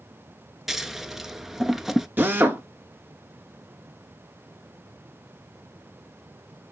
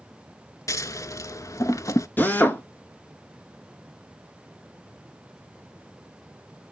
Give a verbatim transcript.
(no speech)